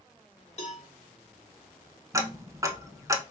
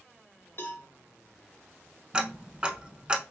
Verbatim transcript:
(no speech)